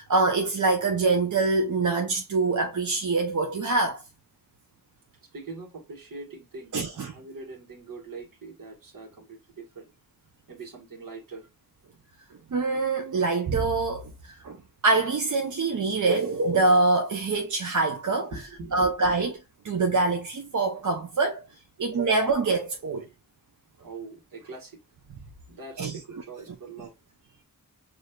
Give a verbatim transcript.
Uh, it's like a gentle nudge to appreciate what you have. Speaking of appreciating things, have you read anything good lately that's uh, completely different? Maybe something lighter? Hmm, lighter. I recently reread The Hitchhiker, A Guide to the Galaxy for Comfort. It never gets old. Oh, a classic. That's a good choice for love.